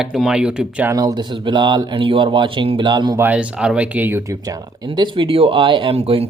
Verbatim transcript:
Back to my YouTube channel. This is Bilal and you are watching Bilal Mobiles R Y K YouTube channel. In this video I am going